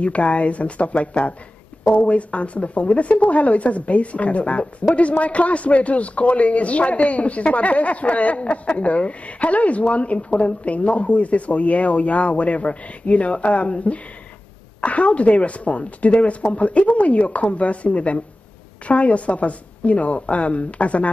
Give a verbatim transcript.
you guys and stuff like that, always answer the phone with a simple hello. It's as basic as that. But it's my classmate who's calling. It's yeah. Shade. She's my best friend. You know. Hello is one important thing. Not who is this or yeah or yeah or whatever. You know. Um, mm-hmm. How do they respond? Do they respond even when you're conversing with them? Try yourself as you know um, as an